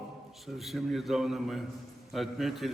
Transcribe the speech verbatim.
Совсем недавно мы отметили